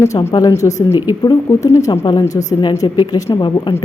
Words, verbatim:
చంపాలని చూసింది, ఇప్పుడు కూతుర్ని చంపాలని చూసింది అని చెప్పి కృష్ణబాబు అంటూ